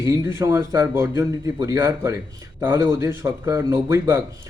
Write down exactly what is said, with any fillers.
হিন্দু সমাজ তার বর্জন নীতি পরিহার করে তাহলে ওদের শতকরা নব্বই ভাগ